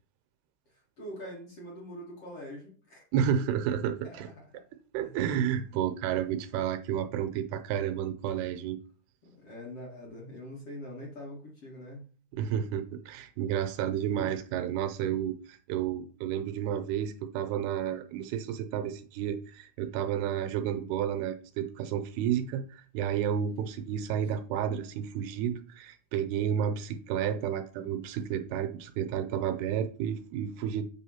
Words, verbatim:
Tu caindo em cima do muro do colégio. Pô, cara, eu vou te falar que eu aprontei pra caramba no colégio, hein? É nada, eu não sei não, nem tava contigo, né? Engraçado demais, cara. Nossa, eu, eu, eu lembro de uma vez que eu tava na. Não sei se você tava esse dia, eu tava na, jogando bola na da educação física, e aí eu consegui sair da quadra, assim, fugido. Peguei uma bicicleta lá que tava no bicicletário, que o bicicletário tava aberto, e, e fugi